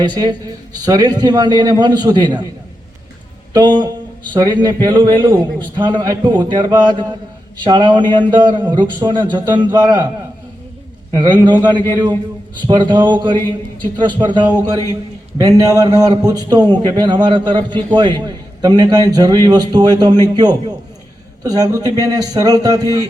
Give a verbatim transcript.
છે શરીરથી માંડીને મન સુધીના. તો શરીરને પહેલું વહેલું સ્થાન આપ્યું, ત્યારબાદ શાળાઓની અંદર વૃક્ષોના જતન દ્વારા રંગરોગાન કર્યું, સ્પર્ધાઓ કરી, ચિત્ર સ્પર્ધાઓ કરી. બેનને અવારનવાર પૂછતો હું કે બેન અમારા તરફથી કોઈ તમને કાંઈ જરૂરી વસ્તુ હોય તો અમને કહો. તો જાગૃતિબેને સરળતાથી